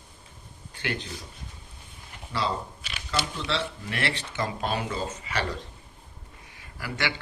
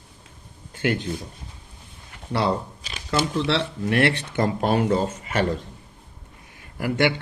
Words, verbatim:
three zero. Now come to the next compound of halogen, and that